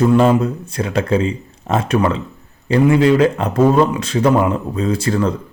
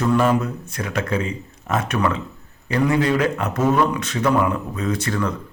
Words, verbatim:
ചുണ്ണാമ്പ്, ചിരട്ടക്കരി, ആറ്റുമണൽ എന്നിവയുടെ അപൂർവ മിശ്രിതമാണ് ഉപയോഗിച്ചിരുന്നത്.